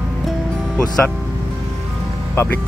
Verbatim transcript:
pusat public